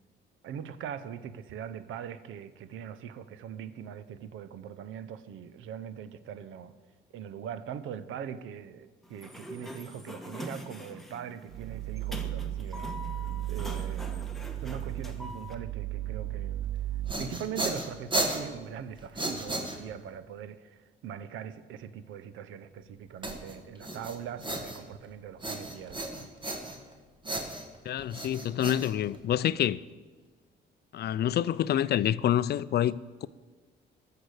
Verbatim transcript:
Hay muchos casos, viste, que se dan de padres que, que tienen los hijos que son víctimas de este tipo de comportamientos y realmente hay que estar en lo, en el lugar, tanto del padre que, que, que tiene ese hijo que lo genera como del padre que tiene ese hijo que lo recibe. Eh, son unas cuestiones muy puntuales que, que creo que principalmente los profesores tienen un gran desafío para poder manejar ese, ese tipo de situaciones específicamente en las aulas, en el comportamiento de los jóvenes. Claro, sí, totalmente, porque vos sabés que a nosotros justamente al desconocer por ahí